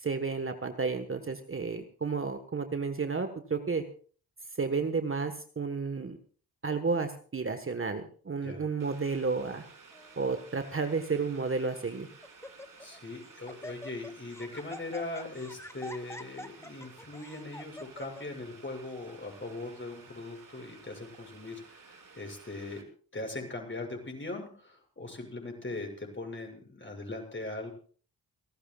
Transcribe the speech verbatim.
se ve en la pantalla. Entonces, eh, como como te mencionaba, pues, creo que se vende más un algo aspiracional, un Ya. un modelo a o tratar de ser un modelo a seguir. Sí, o oye, ¿y de qué manera, este, influyen ellos o cambian el juego a favor de un producto y te hacen consumir, este, te hacen cambiar de opinión o simplemente te ponen adelante algo?